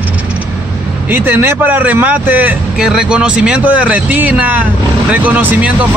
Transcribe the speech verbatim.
Y tenés para remate que reconocimiento de retina, reconocimiento